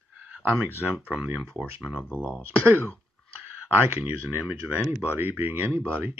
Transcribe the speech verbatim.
I'm exempt from the enforcement of the laws. I can use an image of anybody being anybody